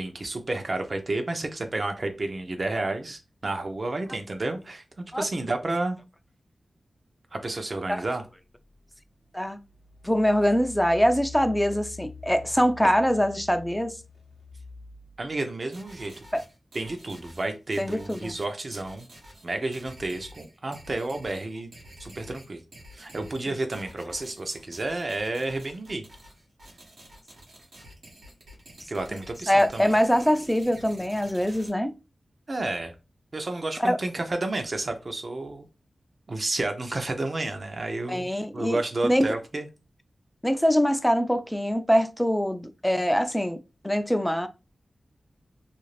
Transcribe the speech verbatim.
que super caro vai ter, mas se você quiser pegar uma caipirinha de dez reais na rua, vai ter, entendeu? Então, tipo assim, dá pra a pessoa se organizar? Tá? Vou me organizar. E as estadias, assim, é, são caras as estadias? Amiga, do mesmo jeito, tem de tudo. Vai ter Tem de do tudo. resortzão, mega gigantesco, até o albergue super tranquilo. Eu podia ver também pra você, se você quiser, é Airbnb, que lá tem muita opção É, é também. mais acessível também, às vezes, né? É, eu só não gosto quando É, tem café da manhã, porque você sabe que eu sou viciado no café da manhã, né? Aí eu, tem, eu gosto e do nem, hotel porque. nem que seja mais caro um pouquinho, perto, do- é, assim, frente ao mar.